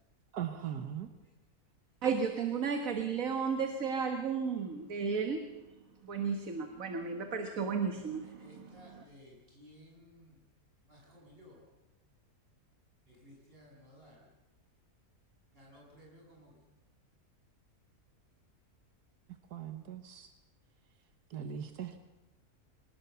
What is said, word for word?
Ajá. Ay, yo tengo una de Karim León de ese álbum de él. Buenísima. Bueno, a mí me pareció buenísima. Esta de ¿Quién más come yo? De Cristian Nodal. Ganó premio como... ¿Cuántos? La lista es